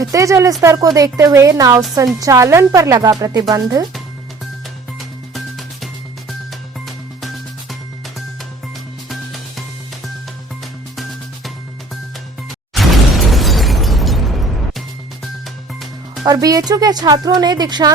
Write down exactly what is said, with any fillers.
बढ़ते जल स्तर को देखते हुए नाव संचालन पर लगा प्रतिबंध। और बीएचयू के छात्रों ने दीक्षांत